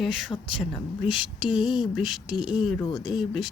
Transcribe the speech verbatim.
শেষ হচ্ছে না, বৃষ্টি এই বৃষ্টি এই রোদ এই বৃষ্টি।